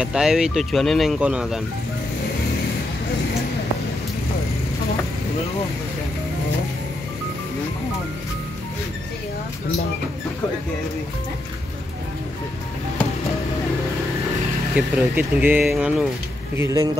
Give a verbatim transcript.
Tae tujuannya neng kono kan. Oke bro, iki tinggi nganu giling.